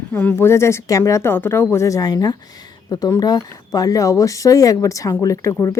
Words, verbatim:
বোঝা যায়, ক্যামেরাতে অতটাও বোঝা যায় না। তো তোমরা পারলে অবশ্যই একবার ছাঙ্গু লেকটা ঘুরবে।